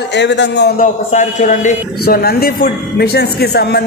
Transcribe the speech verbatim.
ఏ విధంగా ఉందో ఒకసారి చూడండి. సో నంది ఫుడ్ మిషన్స్ కి సంబంధించి